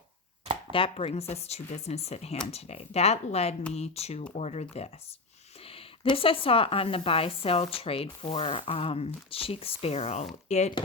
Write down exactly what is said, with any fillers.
that brings us to business at hand today. That led me to order this. This I saw on the buy sell trade for um, Chic Sparrow. It